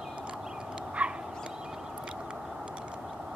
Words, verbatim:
(no speech)